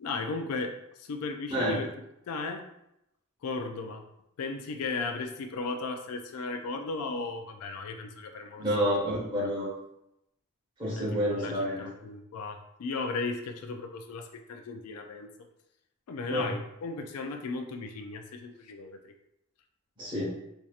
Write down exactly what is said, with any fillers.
Dai, comunque, super vicini per Eh, città, eh? Cordova. Pensi che avresti provato a selezionare Cordova o vabbè no, io penso che avremmo messo no, Torino. Cordova no. Forse Anche per vuoi me è lo una sai. città più qua. Io avrei schiacciato proprio sulla scritta argentina, penso. Vabbè, dai, No, comunque ci siamo andati molto vicini, a seicento chilometri. sì.